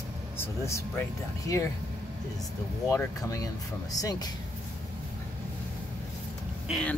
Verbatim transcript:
So this right down here is the water coming in from a sink. And